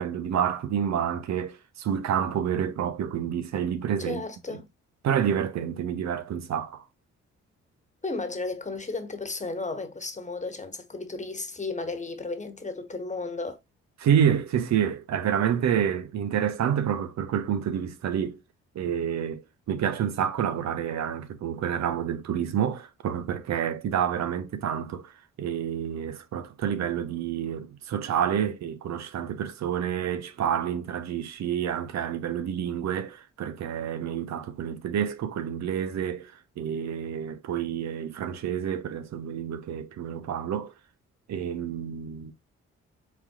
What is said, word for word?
di marketing, ma anche sul campo vero e proprio, quindi sei lì Certo. presente. Però è divertente, mi diverto un sacco. Poi immagino che conosci tante persone nuove in questo modo, c'è un sacco di turisti, magari provenienti da tutto il mondo. Sì, sì, sì, è veramente interessante proprio per quel punto di vista lì. E mi piace un sacco lavorare anche comunque nel ramo del turismo, proprio perché ti dà veramente tanto, e soprattutto a livello di sociale, e conosci tante persone, ci parli, interagisci anche a livello di lingue, perché mi ha aiutato con il tedesco, con l'inglese e poi eh, il francese, perché sono due lingue che più o meno parlo. E,